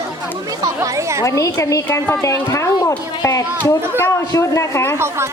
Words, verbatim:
วันนี้จะมีการแสดงทั้งหมดแปดชุดเก้าชุดนะคะ